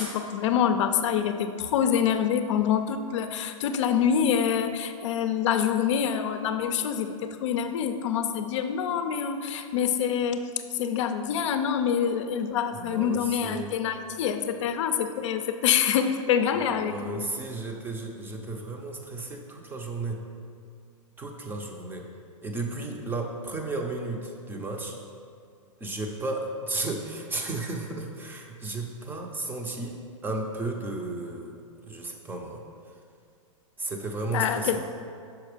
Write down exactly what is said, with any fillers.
supporte vraiment le Barça. Il était trop énervé pendant toute, le, toute la nuit, euh, euh, la journée, euh, la même chose. Il était trop énervé. Il commence à dire non, mais, mais c'est le gardien, non, mais il va nous donner un penalty, et cetera. C'était galère avec lui. Moi aussi, j'étais vraiment stressé toute la journée. Toute la journée. Et depuis la première minute du match, j'ai pas, j'ai pas senti un peu de, je sais pas moi, c'était vraiment stressant.